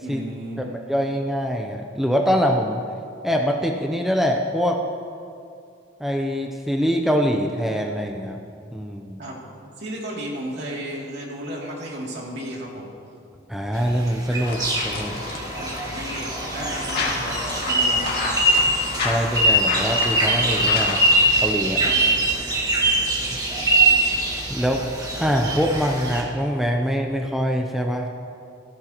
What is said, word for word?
ซีแบบมันย่อยง่ายๆอะหรือว่าตอนหลังผมแอบมาติดไอ้นี่ด้วยแหละพวกไอซีรีส์เกาหลีแทนอะไรอย่างเงี้ยครับอืมครับซีรีส์เกาหลีผมเคยเคยดูเรื่องมัธยมซอมบี้ครับผมอ่าเรื่องมันสนุกสนุกใช่เป็นไงแบบว่าดูทั้งนั้นเองนี่แหละครับเกาหลีอะแล้วอ่านพวกมังงะน้องแม็กไม่ไม่ค่อยใช่ปะ